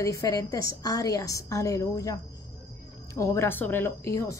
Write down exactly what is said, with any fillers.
de diferentes áreas. Aleluya. Obra sobre los hijos,